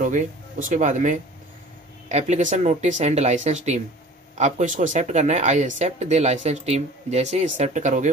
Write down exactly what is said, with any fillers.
करोगे उसके बाद में application notice and licence team, आपको इसको एक्सेप्ट करना है। I accept the licence team, जैसे एक्सेप्ट करोगे